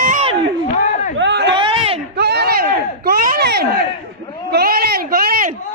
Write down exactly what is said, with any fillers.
Go in! Go in! Go in! Go in! Go in!